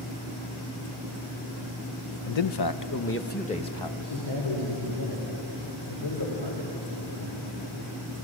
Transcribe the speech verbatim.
And in fact, only a few days passed.